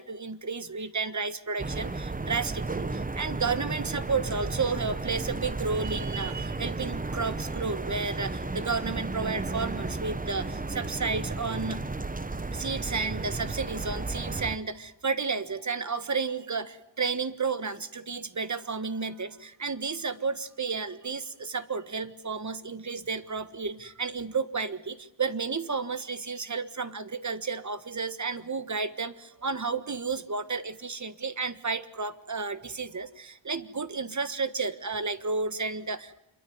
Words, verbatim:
to increase wheat and rice production drastically. And government supports also uh, plays a big role in uh, helping crops grow, where uh, the government provide farmers with uh, subsides on seeds and subsidies on seeds and fertilizers, and offering uh, training programs to teach better farming methods. And these supports pay, uh, these support help farmers increase their crop yield and improve quality, where many farmers receives help from agriculture officers and who guide them on how to use water efficiently and fight crop uh, diseases. Like good infrastructure uh, like roads and uh,